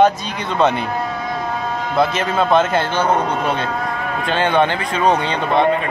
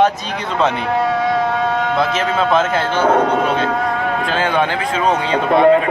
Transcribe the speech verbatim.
आज जी की ज़ुबानी। बाकी अभी मैं पार्क है दूसरों के चले, अज़ानें भी शुरू हो गई हैं तो बाद में